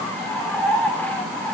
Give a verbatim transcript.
(no speech)